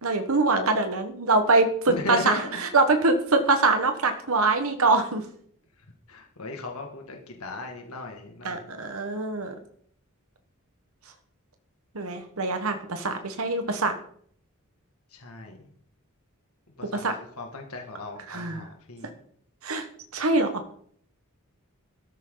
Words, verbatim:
เราอย่าเพิ่งหวังขนาดนั้นเราไปฝึกภาษา เราไปฝึกฝึกภาษานอกจากไว้นี่ก่อนเฮ้ยเขาก็พูดอังกฤษได้นิดหน่อยนิดหน่ออ่ายใช่ไหมระยะทางของภาษาไม่ใช่อุปสรรคใช่อุปอุปสรรคสรรคคือความตั้งใจของเราต่างหากพี่ใช่เหรอ